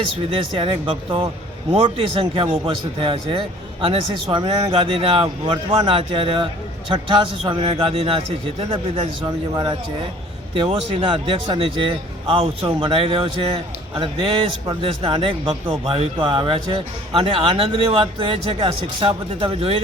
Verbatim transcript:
દેશ વિદેશથી અનેક ભક્તો મોટી સંખ્યામાં ઉપસ્થિત થયા છે અને શ્રી સ્વામિનારાયણ ગાદીના વર્તમાન આચાર્ય છઠ્ઠા શ્રી સ્વામિનારાયણ ગાદીના શ્રી જીતેન્દ્ર પિતાજી સ્વામીજી મહારાજ છે તેઓ શ્રીના અધ્યક્ષતા નીચે આ ઉત્સવ મનાઈ રહ્યો છે અને દેશ પરદેશના અનેક ભક્તો ભાવિકો આવ્યા છે અને આનંદની વાત તો એ છે કે આ શિક્ષાપતિ તમે જોઈ